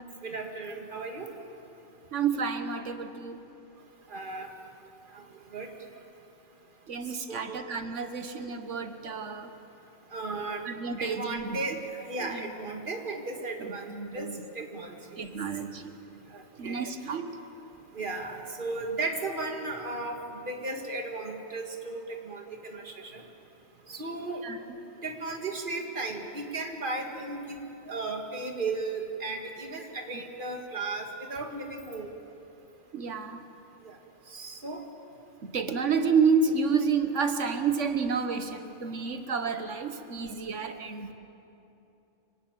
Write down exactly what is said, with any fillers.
Good afternoon. How are you? I'm fine. What about you? Uh, I'm good. Can we start a conversation about uh, Uh, advantage in advantage, yeah, advantage and disadvantages technology. technology? Can I Okay. start? Yeah, so that's the one uh, biggest advantage to technology conversation. So Yeah. technology save time. We can buy things, keep uh, pay bill, and even attend the class without leaving home. Yeah. Yeah. So Technology means using a science and innovation to make our life easier and